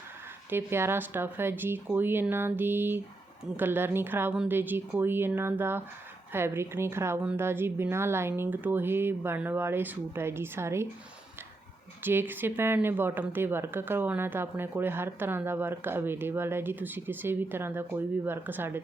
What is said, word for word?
ਤੇ ਪਿਆਰਾ ਸਟੱਫ ਹੈ ਜੀ। ਕੋਈ ਇਹਨਾਂ ਦੀ ਕਲਰ ਨਹੀਂ ਖ਼ਰਾਬ ਹੁੰਦੇ ਜੀ, ਕੋਈ ਇਹਨਾਂ ਦਾ ਫੈਬਰਿਕ ਨਹੀਂ ਖ਼ਰਾਬ ਹੁੰਦਾ ਜੀ। ਬਿਨਾਂ ਲਾਈਨਿੰਗ ਤੋਂ ਇਹ ਬਣਨ ਵਾਲੇ ਸੂਟ ਹੈ ਜੀ ਸਾਰੇ। ਜੇ ਕਿਸੇ ਭੈਣ ਨੇ ਬੋਟਮ 'ਤੇ ਵਰਕ ਕਰਵਾਉਣਾ ਤਾਂ ਆਪਣੇ ਕੋਲ ਹਰ ਤਰ੍ਹਾਂ ਦਾ ਵਰਕ ਅਵੇਲੇਬਲ ਹੈ ਜੀ। ਤੁਸੀਂ ਕਿਸੇ ਵੀ ਤਰ੍ਹਾਂ ਦਾ ਕੋਈ ਵੀ ਵਰਕ ਸਾਡੇ